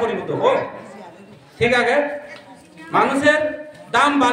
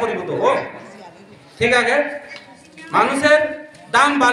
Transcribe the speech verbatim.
পরিবর্তন হোক। ঠিক আছে, মানুষের দাম